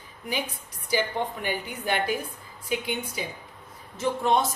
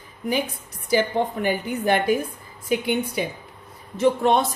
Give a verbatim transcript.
next step of penalties, that is second step. जो cross